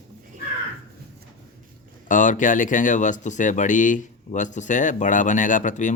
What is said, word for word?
और क्या लिखेंगे, वस्तु से बड़ी, वस्तु से बड़ा बनेगा प्रतिबिंब।